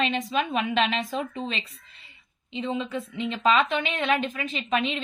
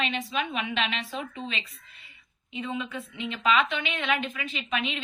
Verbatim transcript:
minus one one தானே, so two x. இது உங்களுக்கு நீங்க பார்த்தோனே இதெல்லாம் டிஃபரன்ஷியேட் பண்ணிடுவீங்க.